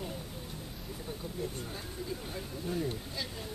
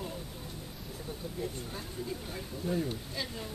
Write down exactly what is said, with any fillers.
Bisa kau kopi ni.